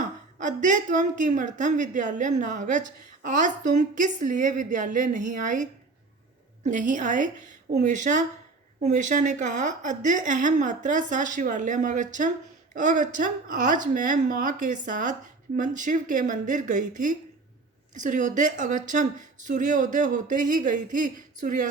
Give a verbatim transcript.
अद्य त्वं किमर्थं विद्यालयं न आगच्छ? आज तुम किस लिए विद्यालय नहीं आई नहीं आए? उमेशा उमेशा ने कहा, अद्य अहम मात्रा सा शिवालयम अगच्छम अगच्छम आज मैं माँ के साथ शिव के मंदिर गई थी। सूर्योदय अगच्छम सूर्योदय होते ही गई थी। सूर्या